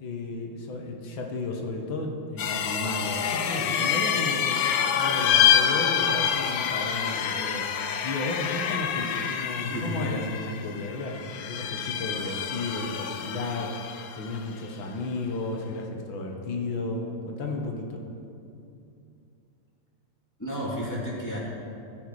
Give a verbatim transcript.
Eh, sobre, ya te digo, sobre todo en la primaria. ¿Cómo eras en la escuela? ¿Eras el chico divertido, popular, tenías muchos amigos, eras extrovertido? Contame un poquito. No, fíjate que